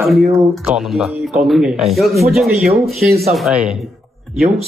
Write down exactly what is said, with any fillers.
Con yêu con luôn bà con luôn nghề phụ chân cái yếu khen sau yếu